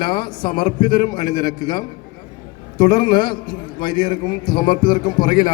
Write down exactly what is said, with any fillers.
എല്ലാ സമർപ്പിതരും അണിനിരക്കുക. തുടർന്ന് വൈദികർക്കും സമർപ്പിതർക്കും പുറകിൽ